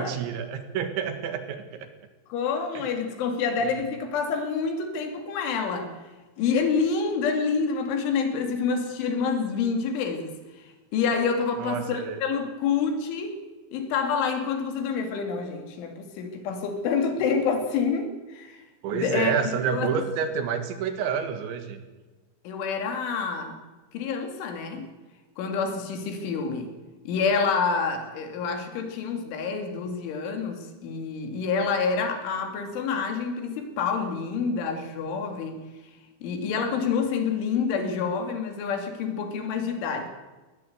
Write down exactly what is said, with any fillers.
Mentira. Como ele desconfia dela, ele fica passando muito tempo com ela. E é lindo, é lindo, me apaixonei por esse filme, eu assisti ele umas vinte vezes. E aí eu tava passando Nossa. pelo cult e tava lá enquanto você dormia. Eu falei, não, gente, não é possível que passou tanto tempo assim. Pois é, é a Sandra Bullock deve ter mais de cinquenta anos hoje. Eu era criança, né, quando eu assisti esse filme. E ela, eu acho que eu tinha uns dez, doze anos, e, e ela era a personagem principal, linda, jovem, e, e ela continua sendo linda e jovem, mas eu acho que um pouquinho mais de idade.